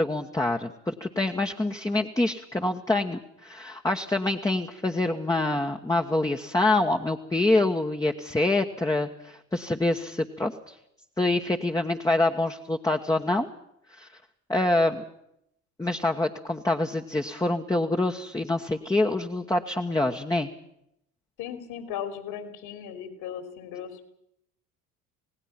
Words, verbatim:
perguntar, porque tu tens mais conhecimento disto, porque eu não tenho. Acho que também têm que fazer uma, uma avaliação ao meu pelo e etcétera, para saber se, pronto, se efetivamente vai dar bons resultados ou não. Uh, mas estava, como estavas a dizer, se for um pelo grosso e não sei o quê, os resultados são melhores, não é? Sim, sim, peles branquinhas e pelo assim grosso.